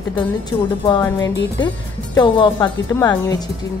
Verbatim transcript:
ഇതൊന്ന് ചൂട് പോകാൻ വേണ്ടിയിട്ട് സ്റ്റവ് ഓഫ് ആക്കിയിട്ട് മാങ്ങി വെച്ചിട്ടുണ്ട്.